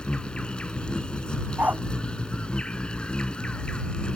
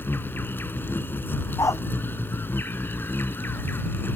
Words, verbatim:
(no speech)